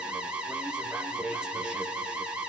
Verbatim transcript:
Please evacuate the ship.